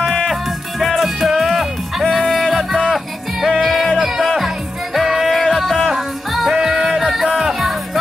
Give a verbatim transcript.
캐럿트 캐럿트 캐럿트 캐럿트 캐럿트